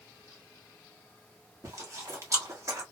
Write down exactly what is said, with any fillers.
(no speech)